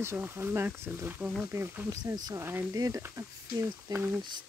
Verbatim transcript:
Welcome back to the Boho Bedroom. So I did a few things